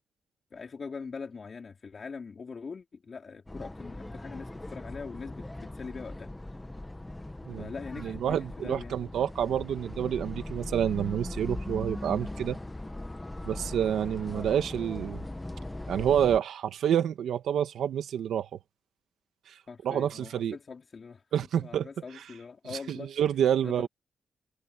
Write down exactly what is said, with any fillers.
فيفوقك بقى من بلد معينه في العالم اوفر اول، لا الكوره اكتر اكتر حاجه الناس بتتفرج عليها والناس بت- بتسلي بيها وقتها. فلا هي يعني نجحت الواحد نجحت في ده الواحد قوي كان يعني. متوقع برضو ان الدوري الامريكي مثلا لما ميسي يروح له هيبقى عامل كده، بس يعني ما لقاش ال... يعني هو حرفيا يعتبر صحاب ميسي اللي راحوا راحوا حرفيا نفس هو حرفيا الفريق. صعب بس اللي راح. هو حرفيا صعب بس اللي راح اه والله. جوردي ألبا.